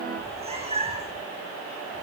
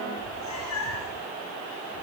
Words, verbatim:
(no speech)